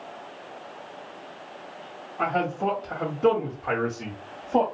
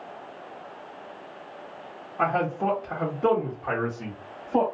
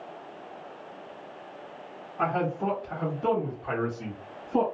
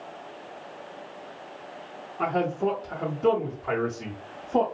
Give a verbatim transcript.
I had thought to have done with piracy, thought